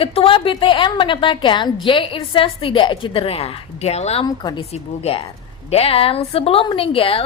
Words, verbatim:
Ketua B T N mengatakan J. Irsas tidak cedera dalam kondisi bugar. Dan sebelum meninggal,